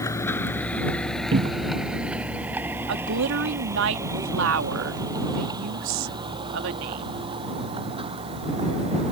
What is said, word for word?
A glittering night flower, the use of a name.